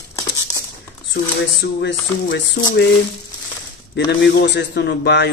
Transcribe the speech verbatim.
Sube, sube, sube, sube. Bien amigos, esto nos va a ayudar.